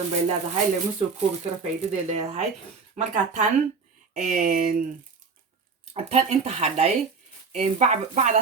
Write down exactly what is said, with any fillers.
bay leedahay lama soo koobi karo faa'iidadeeda leedahay marka tan een tan inta hadhay een bacda